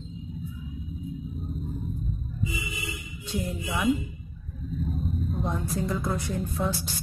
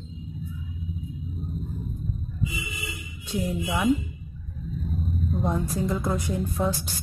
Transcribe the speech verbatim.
chain one, one single crochet in first